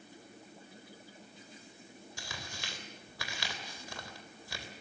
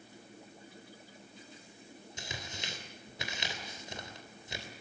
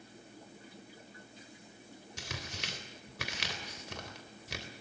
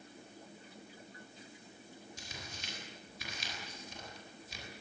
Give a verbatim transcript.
(no speech)